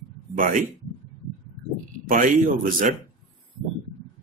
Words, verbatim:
by pi of z